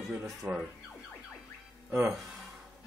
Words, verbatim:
Let's throw. Ugh.